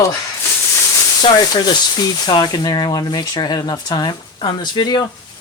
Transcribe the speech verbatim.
Oh, sorry for the speed talking there. I wanted to make sure I had enough time on this video.